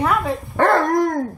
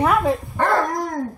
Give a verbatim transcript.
Have it.